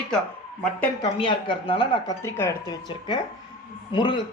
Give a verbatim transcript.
Mutton கம்மியாக இருக்கிறதுனால நான் கத்திரிக்காய் எடுத்து வச்சுருக்கேன். முருங்கை